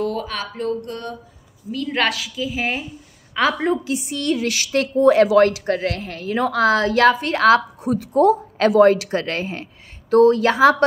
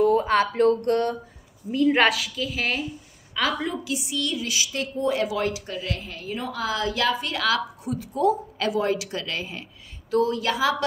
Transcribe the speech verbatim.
तो आप लोग मीन राशि के हैं, आप लोग किसी रिश्ते को अवॉइड कर रहे हैं, यू नो, या फिर आप खुद को अवॉइड कर रहे हैं। तो यहाँ पर